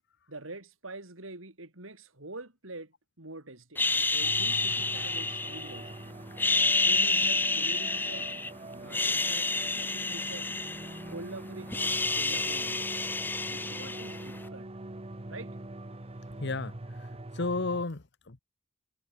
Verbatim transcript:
The red spice gravy, it makes whole plate more tasty, and every city has its own version. Pune has Puri misal, Nashik has Nashik misal, Kolhapuri has Kolhapuri misal. Each one is different, right? Yeah. So